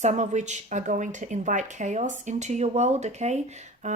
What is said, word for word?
some of which are going to invite chaos into your world, okay?